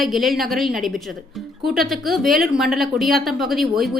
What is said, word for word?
கெலில் நகரில் நடைபெற்றது. கூட்டத்துக்கு வேலூர் மண்டல குடியாத்தம் பகுதி ஓய்வு